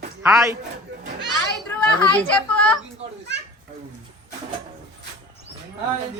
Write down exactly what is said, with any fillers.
Hi hi ధ్రువ hi చెప్పు.